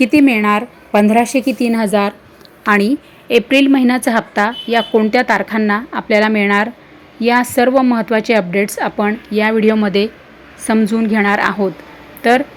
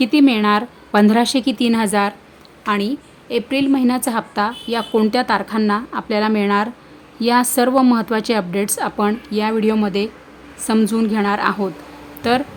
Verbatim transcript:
किती मिळणार? पंधराशे की तीन हजार? आणि एप्रिल महिन्याचा हप्ता या कोणत्या तारखांना आपल्याला मिळणार? या सर्व महत्त्वाचे अपडेट्स आपण या व्हिडिओमध्ये समजून घेणार आहोत. तर